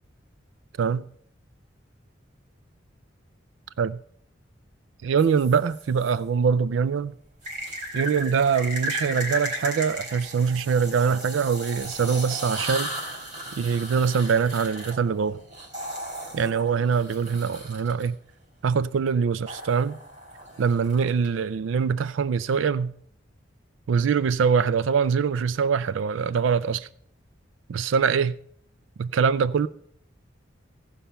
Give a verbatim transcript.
تمام. حلو. يونيون بقى، في بقى هجوم برضه بيونيون. يونيون ده مش هيرجع لك حاجة، احنا مش مش مش هيرجع لنا حاجة، هو يستخدمه بس عشان يجيب لنا مثلا بيانات عن الداتا اللي جوه. يعني هو هنا بيقول هنا هنا ايه، هاخد كل اليوزرز تمام، لما الن- ال- اللين بتاعهم بيساوي ام، وزيرو بيساوي واحد. هو طبعا زيرو مش بيساوي واحد، هو ده ده غلط اصلا. بس انا ايه، بالكلام ده كله